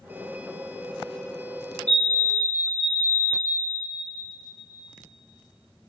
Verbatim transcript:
(no speech)